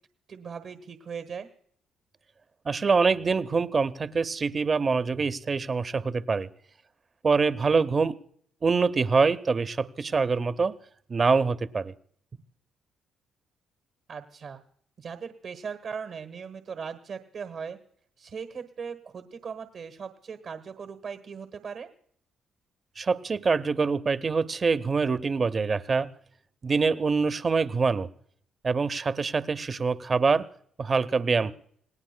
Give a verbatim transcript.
ঠিকভাবেই ঠিক হয়ে যায়? আসলে অনেক দিন ঘুম কম থাকলে স্মৃতি বা মনোযোগে স্থায়ী সমস্যা হতে পারে। পরে ভালো ঘুম উন্নতি হয়, তবে সবকিছু আগের মতো নাও হতে পারে। আচ্ছা, যাদের পেশার কারণে নিয়মিত রাত জাগতে হয়, সেই ক্ষেত্রে ক্ষতি কমাতে সবচেয়ে কার্যকর উপায় কি হতে পারে? সবচেয়ে কার্যকর উপায়টি হচ্ছে ঘুমের রুটিন বজায় রাখা, দিনের অন্য সময় ঘুমানো এবং সাথে সাথে সুষম খাবার ও হালকা ব্যায়াম।